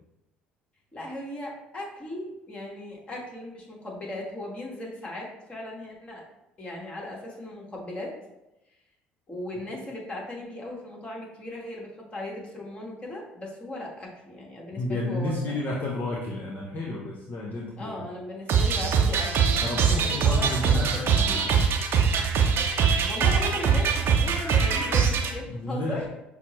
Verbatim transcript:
لا هي أكل، يعني أكل مش مقبلات. هو بينزل ساعات فعلا هنا يعني على أساس إنه مقبلات، والناس اللي بتعتني بيه قوي في المطاعم الكبيرة هي اللي بتحط عليه دبس رمان وكده، بس هو لا أكل يعني بالنسبة لي يعني هو بالنسبة لي وجبة. بعتبره أكل أنا، حلو، بس لا جد حلو. اه أنا بالنسبة لي بعتبره أكل. ترى بحس والله البنات أكل. والله أنا ما جربتش، بس أنت اللي بتجيب، بتهزر. ليش؟